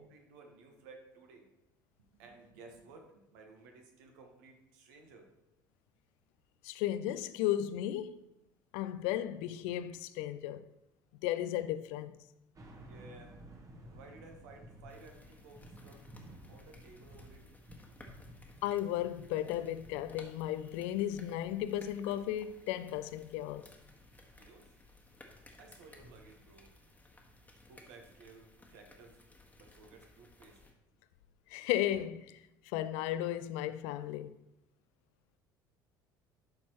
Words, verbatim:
into a new flat today, and guess what? My roommate is still complete stranger. Stranger, excuse me? I'm well behaved stranger. There is a difference. Yeah. Why did I find five empty coffee mugs on the table already? I work better with caffeine. My brain is ninety percent coffee, ten percent chaos. Chaos? I saw your luggage, bro. Book bags, cable, cactus, but forgets toothpaste. Hey, Fernaldo is my family.